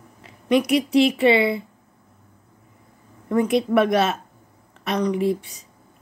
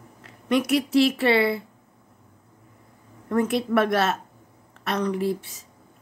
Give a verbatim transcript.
Make it thicker. Make it baga ang lips.